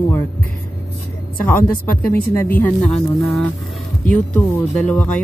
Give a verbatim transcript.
work. Saka on the spot kami sinabihan na ano na you two, dalawa kayo